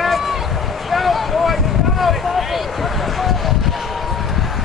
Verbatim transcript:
Go, boys, go!